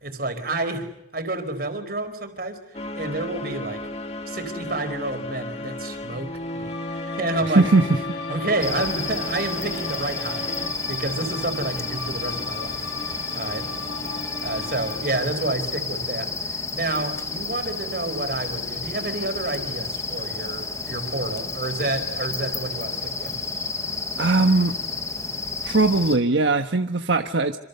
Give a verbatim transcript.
It's like I I go to the velodrome sometimes, and there will be like sixty-five-year-old men that smoke, and I'm like, okay, I'm I am picking the right hobby because this is something I can do for the rest of my life. Uh, uh, so yeah, that's why I stick with that. Now, you wanted to know what I would do. Do you have any other ideas for your your portal, or is that or is that the one you want to stick with? Um, probably, yeah. I think the fact that it's